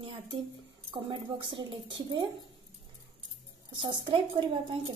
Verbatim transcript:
निहाती comment box रे लिखिबे। Subscribe करबा पई